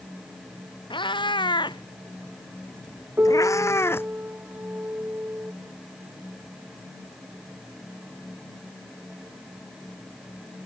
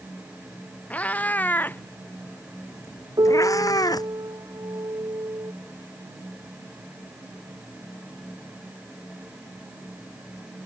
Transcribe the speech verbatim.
(no speech)